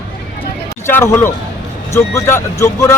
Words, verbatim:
বিচার হলো, যোগ্যতা যোগ্যরা